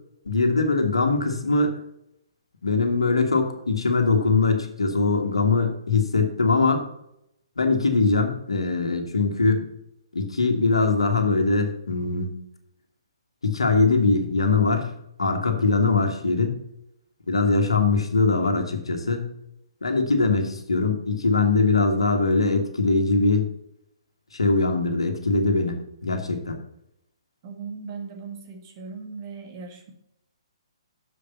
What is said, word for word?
Bir de böyle gam kısmı benim böyle çok içime dokundu açıkçası. O gamı hissettim ama ben iki diyeceğim. Ee, çünkü iki biraz daha böyle hmm, hikayeli bir yanı var. Arka planı var şiirin. Biraz yaşanmışlığı da var açıkçası. Ben iki demek istiyorum. İki bende biraz daha böyle etkileyici bir şey uyandırdı. Etkiledi beni gerçekten. Tamam, ben de bunu seçiyorum ve yarışma